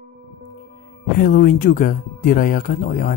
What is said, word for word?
Halloween juga dirayakan oleh